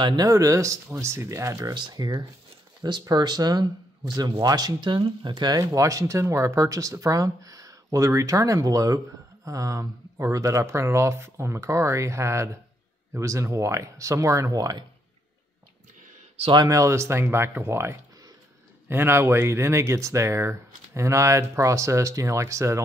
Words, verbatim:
I noticed, let's see the address here. This person was in Washington, okay, Washington, where I purchased it from. Well, the return envelope, um, or that I printed off on Mercari, had, it was in Hawaii, somewhere in Hawaii. So I mailed this thing back to Hawaii. And I wait, and it gets there. And I had processed, you know, like I said,